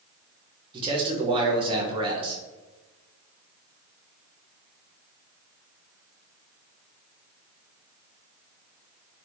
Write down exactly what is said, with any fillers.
He tested the wireless apparatus.